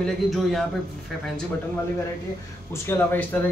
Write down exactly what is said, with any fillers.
मिलेगी। जो यहाँ पे फैंसी बटन वाली वैरायटी है, उसके अलावा इस तरह